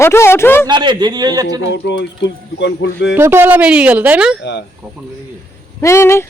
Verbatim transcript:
ওঠো ওঠো না রে, দেরি হয়ে যাচ্ছে না। ওঠো, স্কুল দোকান খুলবে। টোটোওয়ালা বেরিয়ে গেল তাই না? হ্যাঁ, কখন বেরিয়ে গেল? নে নে